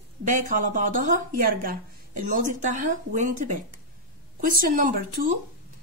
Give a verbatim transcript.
back على بعضها يرجع، الماضي بتاعها went back. question number two